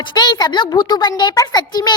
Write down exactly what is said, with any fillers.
आज से सब लोग भूतू बन गए, पर सच्ची में